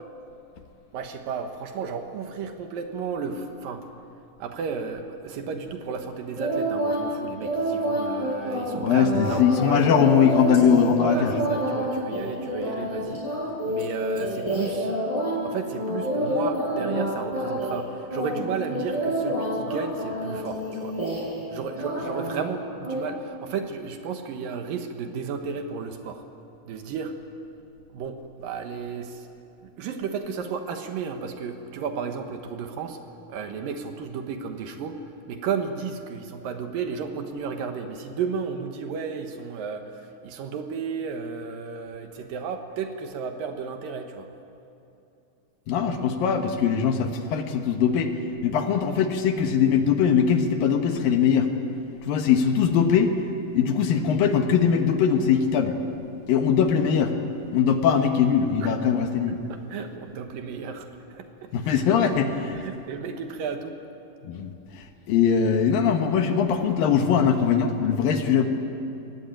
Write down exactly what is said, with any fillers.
Moi, je sais pas, franchement, genre ouvrir complètement le. Enfin, après, euh, c'est pas du tout pour la santé des athlètes, hein. Moi je m'en fous, les mecs ils y vont, euh, ils sont. Ouais, c'est, ils sont majeurs au moment où ils grandent à la cage. Tu veux y aller, tu veux y aller, vas-y. Mais euh, c'est plus. En fait, c'est plus pour moi, derrière, ça représentera. J'aurais du mal à me dire que celui qui gagne, c'est le plus fort, tu vois. J'aurais, j'aurais vraiment du mal. En fait, je pense qu'il y a un risque de désintérêt pour le sport. De se dire, bon, bah les. Juste le fait que ça soit assumé, hein, parce que tu vois, par exemple, le Tour de France, euh, les mecs sont tous dopés comme des chevaux, mais comme ils disent qu'ils ne sont pas dopés, les gens continuent à regarder. Mais si demain on nous dit, ouais, ils sont, euh, ils sont dopés, euh, et cetera, peut-être que ça va perdre de l'intérêt, tu vois. Non, je pense pas, parce que les gens savent pas qu'ils sont tous dopés. Mais par contre, en fait, tu sais que c'est des mecs dopés, mais même si t'es pas dopé, ce seraient les meilleurs. Tu vois, c'est, ils sont tous dopés, et du coup, c'est une compète entre que des mecs dopés, donc c'est équitable. Et on dope les meilleurs. On ne dope pas un mec qui est nul, il va quand même rester nul. On dope les meilleurs. Non mais c'est vrai. Le mec est prêt à tout. Et, euh, et non, non, moi, moi par contre, là où je vois un inconvénient, le vrai sujet